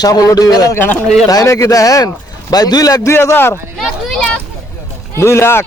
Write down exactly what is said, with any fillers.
সাফল্য তাই নাকি? দেখেন ভাই দুই লাখ দুই হাজার দুই লাখ